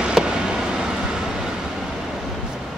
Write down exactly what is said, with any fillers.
(no speech)